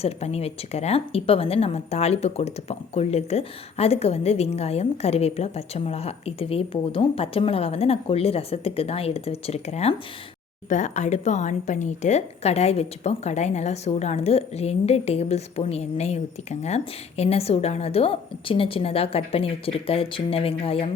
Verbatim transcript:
Mixer பண்ணி வச்சுக்கிறேன். இப்போ வந்து நம்ம தாளிப்பு கொடுத்துப்போம் கொள்ளுக்கு. அதுக்கு வந்து வெங்காயம், கருவேப்பிலை, பச்சை மிளகா இதுவே போதும். பச்சை மிளகா வந்து நான் கொள்ளு ரசத்துக்கு தான் எடுத்து வச்சுருக்கிறேன். இப்போ அடுப்பை ஆன் பண்ணிவிட்டு கடாய் வச்சுப்போம். கடாய் நல்லா சூடானது ரெண்டு டேபிள் ஸ்பூன் எண்ணெய் ஊற்றிக்கோங்க. எண்ணெய் சூடானதும் சின்ன சின்னதாக கட் பண்ணி வச்சுருக்க சின்ன வெங்காயம்,